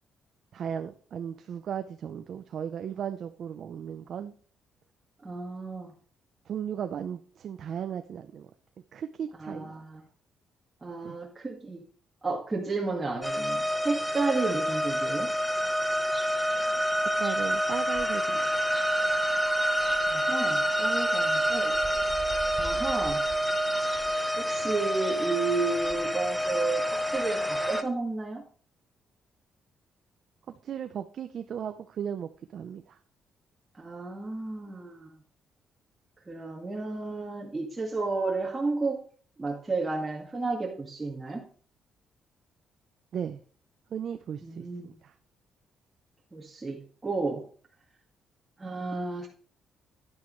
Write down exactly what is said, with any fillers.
다양한 두 가지 정도. 저희가 일반적으로 먹는 건 아. 종류가 많진 다양하진 않는 것 같아요. 크기 차이. 아, 아 크기. 어, 그 질문을 안 했네요. 색깔이 무슨 색이에요? 색깔은 빨간색이에요. 아하, 빨간색. 아하. 혹시 이것을 껍질을 다 떼서 먹나요? 껍질을 벗기기도 하고 그냥 먹기도 합니다. 아, 그러면 이 채소를 한국 마트에 가면 흔하게 볼 수 있나요? 네, 흔히 볼 수 음, 있습니다. 볼 수 있고, 아,